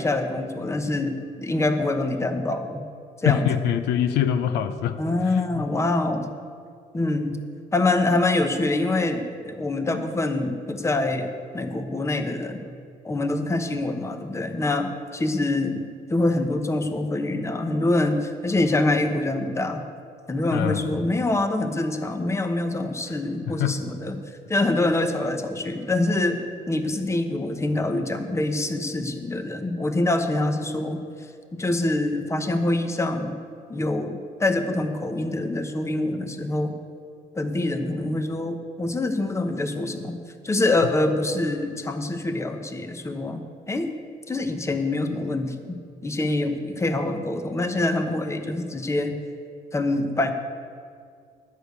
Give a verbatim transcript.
下的工作，但是应该不会帮你担保这样子。就一切都不好说。啊，哇哦，嗯，还蛮还蛮有趣的，因为我们大部分不在美国国内的人，我们都是看新闻嘛，对不对？那其实就会很多众说纷纭啊，很多人，而且你想想看，一个国家很大。很多人会说、嗯、没有啊，都很正常，没有没有这种事或者什么的，就是很多人都会吵来吵去。但是你不是第一个我听到有讲类似事情的人，我听到其他是说，就是发现会议上有带着不同口音的人在说英文的时候，本地人可能会说，我真的听不懂你在说什么，就是而而不是尝试去了解说，哎、欸，就是以前没有什么问题，以前也可以好好的沟通，但现在他们会就是直接。很白